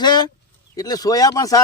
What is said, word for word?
છે એટલે સોયા પણ સારા